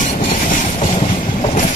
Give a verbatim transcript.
(no speech)